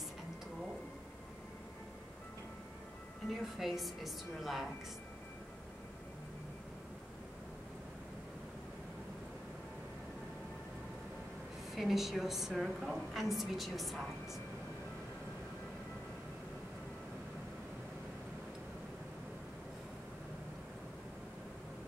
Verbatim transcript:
and tall, and your face is relaxed. Finish your circle and switch your sides.